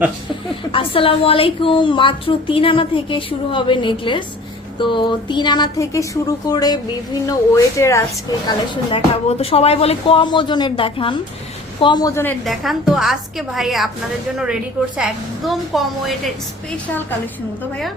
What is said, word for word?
আসসালামু আলাইকুম। মাত্র তিন আনা থেকে শুরু হবে নেকলেস। তো তিন আনা থেকে শুরু করে বিভিন্ন ওয়েটের আজকে কালেকশন দেখাবো। তো সবাই বলে কম ওজনের দেখান, কম ওজনের দেখান। তো আজকে ভাই আপনাদের জন্য রেডি করছে একদম কম ওয়েটের স্পেশাল কালেকশন। তো ভাইয়া